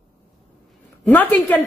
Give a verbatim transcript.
Nothing can